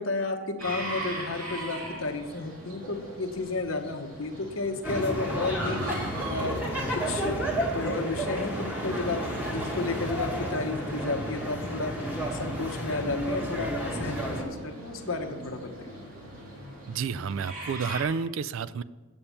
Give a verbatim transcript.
होता है आपके काम और व्यवहार पर जो आपकी तारीफ़ें होती हैं, तो ये चीज़ें ज़्यादा होती हैं। तो क्या इसके अलावा और भी कुछ कोई और विषय है जिनको जब आप जिसको लेकर जब आपकी तारीफ़ की जाती है तो आप थोड़ा जो असंतोष में आ जाता है, थोड़ा असहज महसूस करते हैं, उस बारे में थोड़ा बताइए? जी हाँ, मैं आपको उदाहरण के साथ में